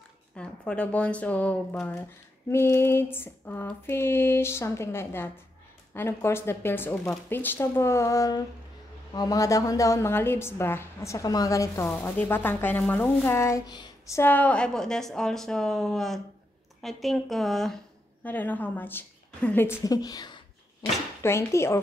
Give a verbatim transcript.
uh, for the bones of uh, meats, uh, fish, something like that. And of course, the peels of uh, vegetable, o mga dahon-dahon, mga leaves ba, at saka mga ganito, o diba, tangkay ng malunggay. So, I bought this also, uh, I think, uh, I don't know how much, let's see, twenty or